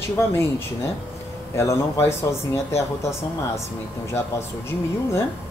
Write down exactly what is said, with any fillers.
ativamente, né? Ela não vai sozinha até a rotação máxima, então já passou de mil, né?